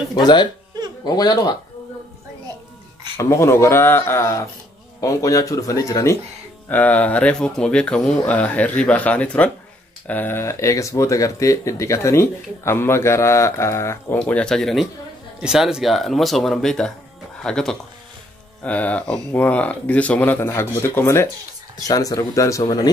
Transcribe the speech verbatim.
Ozair, on konya doha. Amma kono gara on konya chudu fane jirani. Refo kuma be kamu herri ba khani turan. Egas bota garte dikatani amma gara on konya chajirani. Isanis ga numa so manam beta hagatok. Ogwa gize so manata na hagumate komale. Isanis ragudan so manani.